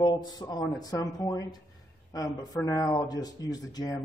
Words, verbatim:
bolts on at some point, um, but for now I'll just use the jam